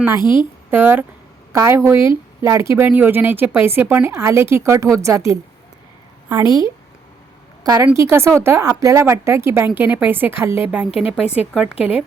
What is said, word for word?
नाही तर काय होईल, लाडकी बहीण योजनेचे पैसे पण आले की कट होत जातील. आणि कारण की कसं होतं, आपल्याला वाटतं की बँकेने पैसे खाल्ले, बँकेने पैसे कट केले,